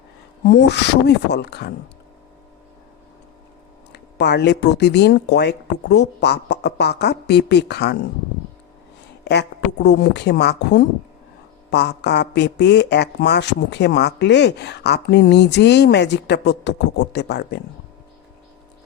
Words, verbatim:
মরশুমি ফল খান। পারলে প্রতিদিন কয়েক টুকরো পাকা পেঁপে খান। এক টুকরো মুখে মাখুন। পাকা পেঁপে এক মাস মুখে মাখলে আপনি নিজেই ম্যাজিকটা প্রত্যক্ষ করতে পারবেন।